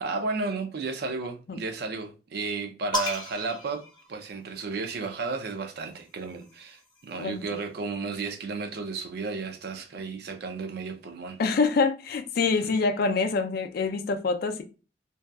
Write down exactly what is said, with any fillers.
Ah, bueno, no, pues ya es algo, ya es algo. Y para Jalapa, pues entre subidas y bajadas es bastante, créeme. No, yo creo que como unos diez kilómetros de subida ya estás ahí sacando el medio pulmón. Sí, sí, ya con eso. He he visto fotos